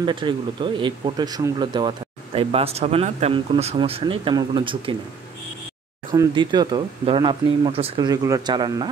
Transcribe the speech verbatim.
ব্যাটারিগুলো তো এই প্রোটেকশনগুলো দেওয়া থাকে, তাই বাস্ট হবে না, তেমন কোনো সমস্যা নেই, তেমন কোনো ঝুঁকি নেই। এখন দ্বিতীয়ত ধরেন আপনি মোটরসাইকেল রেগুলার চালান না,